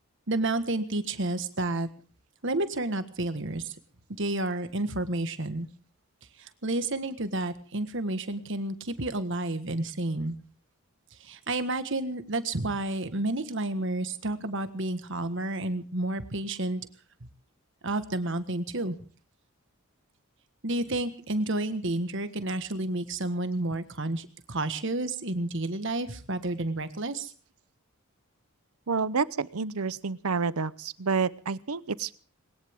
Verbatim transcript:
The mountain teaches that limits are not failures, they are information. Listening to that information can keep you alive and sane. I imagine that's why many climbers talk about being calmer and more patient of the mountain too. Do you think enjoying danger can actually make someone more con- cautious in daily life rather than reckless? Well, that's an interesting paradox, but I think it's